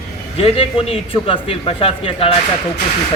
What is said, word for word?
जे जे कोणी इच्छुक असतील प्रशासकीय काळाच्या चौकशीसाठी